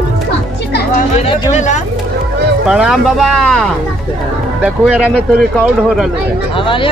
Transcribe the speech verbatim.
प्रणाम बाबा। देखो यार में तो रिकॉर्ड हो रहा है।